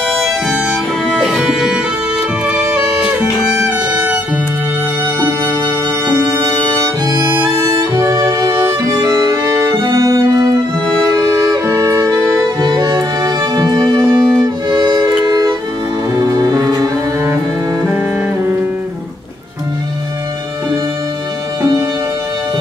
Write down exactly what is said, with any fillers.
(no speech)